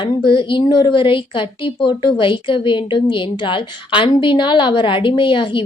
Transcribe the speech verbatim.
அன்பு இன்னொருவரை கட்டி போட்டு வைக்க வேண்டும் என்றால் அன்பினால் அவர் அடிமையாகி